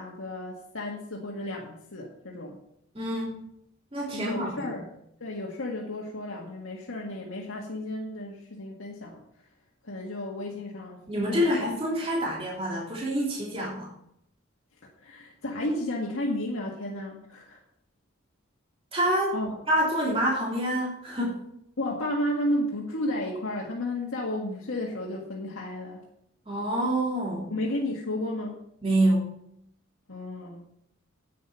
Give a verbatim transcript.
个三次或者两次这种。嗯，那挺好的。有事儿，对，有事儿就多说两句，没事儿那也没啥新鲜的事情分享，可能就微信上你们这个还分开打电话的，不是一起讲吗？咋一起讲？你看语音聊天呢？他你哦，爸坐你妈旁边。我爸妈他们不住在一块儿，他们在我五岁的时候就分开了。哦，我没跟你说过吗？没有。嗯。